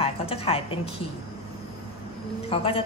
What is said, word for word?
ขายเขาจะขายเป็นขีดเขาก็จะ